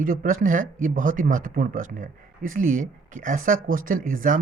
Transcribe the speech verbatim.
ये जो प्रश्न है ये बहुत ही महत्वपूर्ण प्रश्न है, इसलिए कि ऐसा क्वेश्चन एग्जाम